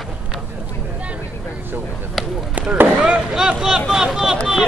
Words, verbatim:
Up, up, up, up, up!